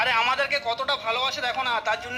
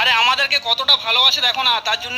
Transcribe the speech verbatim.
আরে আমাদেরকে কতটা ভালোবাসে দেখো না, তার জন্য